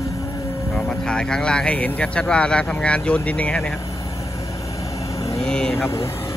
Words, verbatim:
เรามาถ่ายข้างล่างให้เห็นชัดๆว่าเราทำงานโยนดินยังไงฮะเนี่ยฮะนี่ครับผม